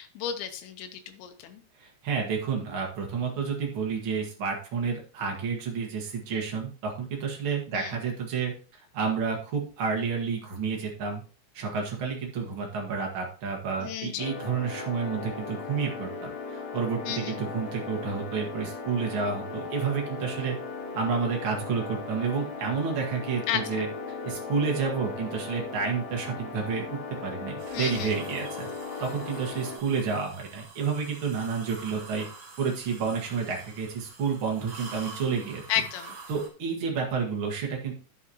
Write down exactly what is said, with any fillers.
বদলেছেন যদি একটু বলতেন? হ্যাঁ, দেখুন আ প্রথমত যদি বলি যে স্মার্টফোনের আগের যদি যে সিচুয়েশন তখন কিন্তু আসলে হুম, দেখা যেত যে আমরা খুব আর্লি, আর্লি ঘুমিয়ে যেতাম। সকাল, সকালই কিন্তু ঘুমাতাম বা রাত আটটা বা হুম, এ জি। এই ধরনের সময়ের মধ্যে কিন্তু ঘুমিয়ে পড়তাম। হুম, পরবর্তীতে হুম, কিন্তু ঘুম থেকে ওঠা হতো, এরপরে স্কুলে যাওয়া হতো। এভাবে কিন্তু আসলে আমরা আমাদের কাজগুলো করতাম এবং এমনও দেখা গিয়েছে যে আচ্ছা। স্কুলে যাবো কিন্তু আসলে টাইমটা সঠিকভাবে উঠতে পারি নাই। হুম, দেরি হুম, হয়ে গিয়েছে। তখন কিন্তু আসলে স্কুলে যাওয়া হয় নাই। এভাবে কিন্তু নানান জটিলতায় পড়েছি বা অনেক সময় দেখা গিয়েছে স্কুল বন্ধ কিন্তু আমি চলে গিয়েছি। একদম। তো এই যে ব্যাপারগুলো সেটা কিন